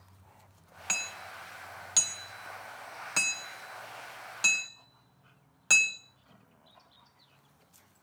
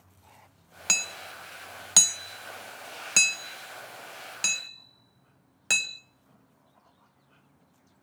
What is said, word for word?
(no speech)